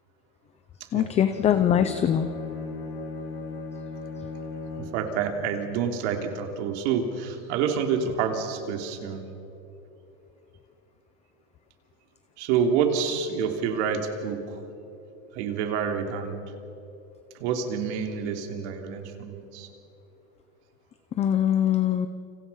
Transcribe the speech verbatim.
Okay, that's nice to know. In fact, I, I don't like it at all. So I just wanted to ask this question. So what's your favorite book that you've ever read and what's the main lesson that you learned from it? Mm,